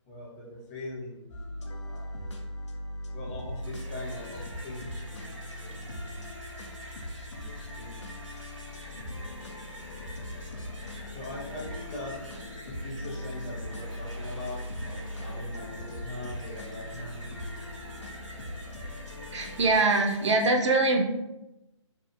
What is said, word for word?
Well, the, the feeling, well, of this kind of thing. So I, I think that it is the same that we were talking about, Yeah, yeah, that's really